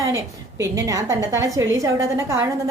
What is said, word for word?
ഞാന് പിന്നെ ഞാൻ തന്നെ തന്നെ ചെളി ചവിട്ടാ തന്നെ കാണുന്നത്